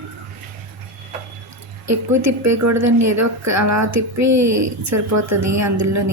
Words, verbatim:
ఎక్కువ తిప్పేయకూడదండి, ఏదో ఒక అలా తిప్పి సరిపోతుంది అందులోని.